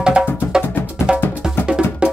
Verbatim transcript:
(no speech)